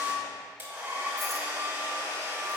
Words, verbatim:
(no speech)